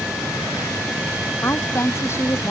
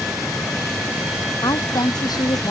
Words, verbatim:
I fancy she was